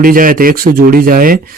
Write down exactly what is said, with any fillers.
जोड़ी जाए तो एक्स जोड़ी जाए